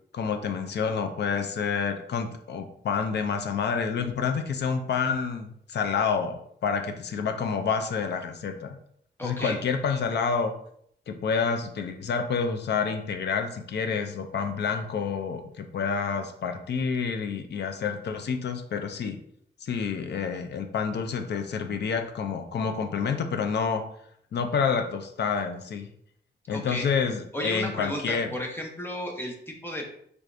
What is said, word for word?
Como te menciono, puede ser con, o pan de masa madre. Lo importante es que sea un pan salado para que te sirva como base de la receta. Entonces, Ok, cualquier pan salado que puedas utilizar, puedes usar integral si quieres, o pan blanco que puedas partir y, y hacer trocitos, pero sí, sí, eh, el pan dulce te serviría como, como complemento, pero no, no para la tostada en sí. ok. Entonces, Oye, en una pregunta. Por cualquier... ejemplo, el tipo de